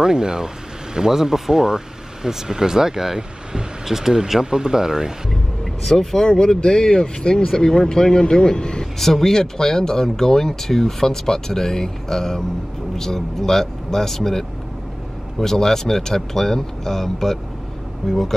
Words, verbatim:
Running now. It wasn't before. It's because that guy just did a jump of the battery. So far, what a day of things that we weren't planning on doing. So we had planned on going to Fun Spot today. Um, it was a la last minute, it was a last minute type plan, um, but we woke up